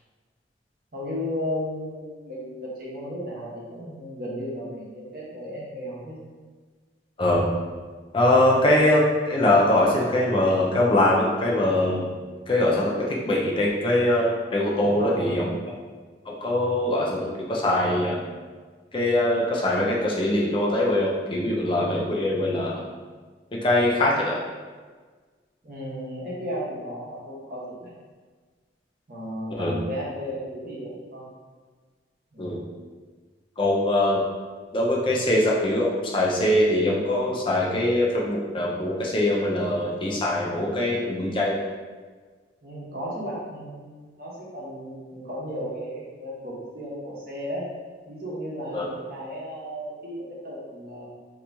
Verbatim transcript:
hầu như ờ, mình lập trình ngôn ngữ nào thì cũng gần như là phải liên kết với ét quy eo hết. Ờ. Ờ, cái cái là câu hỏi xem cái mà cái ông làm á, cái mà cái gọi sao ta, cái thiết bị trên cái ờ, trên ô tô đó thì ông ông ông có gọi sao ta, kiểu có xài ờ, cái ờ, có xài mấy cái ca sĩ Electro tới với không, kiểu ví dụ là mấy que với là mấy cái khác chẳng hạn. um, ét quy eo thì có và tôi cũng có dùng này. Ờ, Ừ. vê hát tê Unity là cũng có. Ừ. Ừ. Còn ờ, đối với cái xe sao, kiểu ông xài xe thì ông có xài cái framework nào của cái xe không, hay là chỉ xài của cái ngôn ngữ chay thôi? Ừ, có chứ bạn. Ừ, nó sẽ còn có nhiều cái framework riêng của xe đấy, ví dụ như là Ờ. những cái ờ, khi mà cái tập ờ,